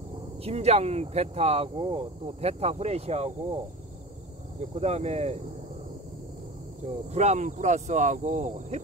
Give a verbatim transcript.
김장 베타하고 또 베타 프레시하고 그 다음에 저 브람 플러스하고